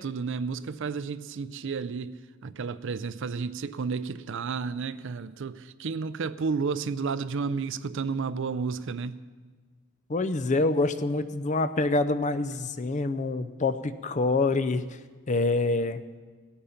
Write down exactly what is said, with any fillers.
tudo, né? Música faz a gente sentir ali aquela presença, faz a gente se conectar, né, cara? Tu, quem nunca pulou assim do lado de um amigo escutando uma boa música, né? Pois é, eu gosto muito de uma pegada mais emo, um popcore, é,